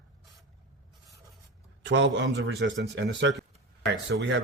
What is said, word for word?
twelve ohms of resistance in the circuit. All right, so we have